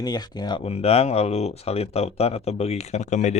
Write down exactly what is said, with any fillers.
ini ya kita undang lalu salin tautan atau bagikan ke media